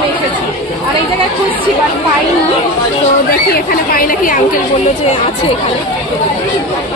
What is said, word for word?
আর এই জায়গায় খুঁজছি বাট পাইনি, তো দেখি এখানে পাই নাকি। আঙ্কেল বললো যে আছে এখানে।